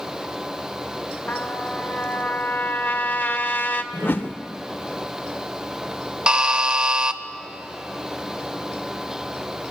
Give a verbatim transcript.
(no speech)